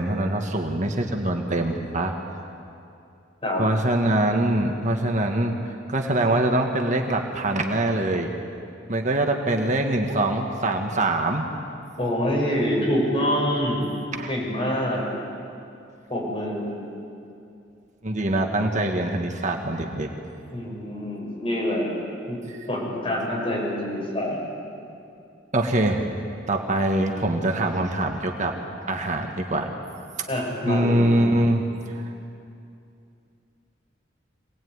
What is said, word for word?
เพราะฉะนั้นศูนย์ไม่ใช่จำนวนเต็มครับเพราะฉะนั้นเพราะฉะนั้นก็แสดงว่าจะต้องเป็นเลขหลักพันแน่เลยมันก็จะเป็นเลขหนึ่งสองสามสามโอ้ยถูกต้องเก่งมากผมเลยจริงๆนะตั้งใจเรียนคณิตศาสตร์ตอนเด็กๆนี่เลยผลการตั้งใจเรียนคณิตศาสตร์โอเคต่อไปผมจะถามคำถามเกี่ยวกับอาหารดีกว่าอืม